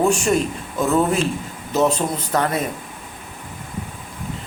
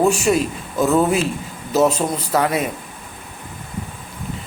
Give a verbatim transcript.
অবশ্যই রবি দশম স্থানে